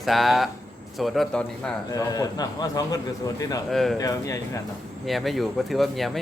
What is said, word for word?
ซาโสดตอนนี้มาสองคนเนาะว่าสองคนก็โสดที่เนาะเออเดี๋ยวเมียอยู่นั่นเนาะเมียไม่อยู่ก็ถือว่าเมียไม่